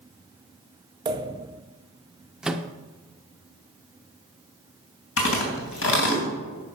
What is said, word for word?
(no speech)